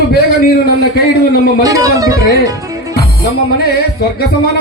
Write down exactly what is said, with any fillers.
ಬೇಗ ನೀನು ನನ್ನ ಕೈ ಹಿಡಿದು ನಮ್ಮ ಮನೆಗೆ ಬಂದ್ಬಿಟ್ರೆ ನಮ್ಮ ಮನೆ ಸ್ವರ್ಗ ಸಮಾನ